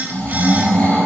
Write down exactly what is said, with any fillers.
(no speech)